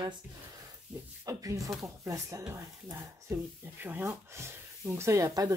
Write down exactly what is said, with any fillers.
Et puis une fois qu'on replace là, ouais, là c'est oui, il n'y a plus rien. Donc ça, il n'y a pas de